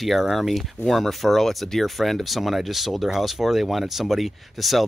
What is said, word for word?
D R Army Warm Referral. It's a dear friend of someone I just sold their house for. They wanted somebody to sell